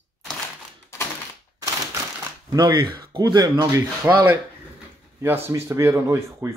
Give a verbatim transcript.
Mnogi kude, mnogi hvale. Ja sam isto bio jedan od ovih koji